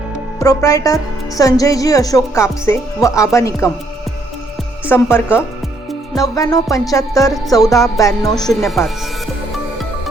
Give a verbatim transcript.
Proprietor Sanjayji Ashok Kapse व आबा निकम. संपर्क नव्याण्णव पंच्याहत्तर चौदा ब्याण्णव शून्य पाच.